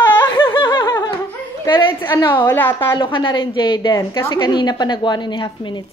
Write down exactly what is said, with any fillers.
Pero it's, ano, wala, talo ka na rin, Jaden. Kasi kanina pa nag one and a half minutes.